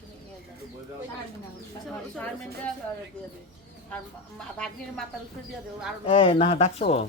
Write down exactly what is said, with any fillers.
না ডাকছো